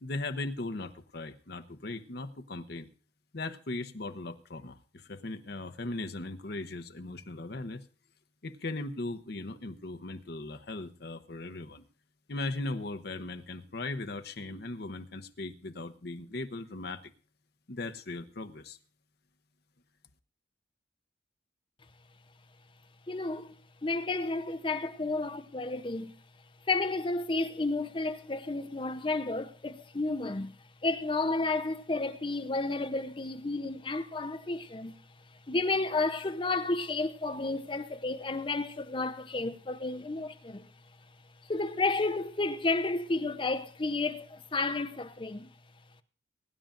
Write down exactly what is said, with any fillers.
They have been told not to cry, not to break, not to complain. That creates bottle up trauma. If femi- uh, feminism encourages emotional awareness, it can improve, you know, improve mental uh, health uh, for everyone. Imagine a world where men can cry without shame and women can speak without being labeled dramatic. That's real progress. You know, mental health is at the core of equality. Feminism says emotional expression is not gendered, it's human. It normalizes therapy, vulnerability, healing, and conversations. Women uh, should not be shamed for being sensitive, and men should not be shamed for being emotional. So, the pressure to fit gender stereotypes creates silent suffering.